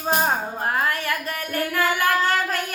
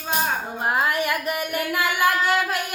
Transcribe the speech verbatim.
via गल ना लागे भैया